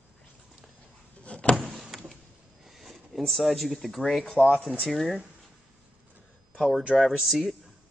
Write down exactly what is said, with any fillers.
Inside you get the gray cloth interior, power driver seat,